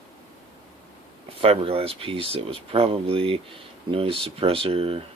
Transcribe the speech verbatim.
fiberglass piece that was probably noise suppressor